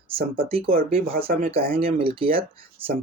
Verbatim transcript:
संपत्ति को अरबी भाषा में कहेंगे मिल्कियत।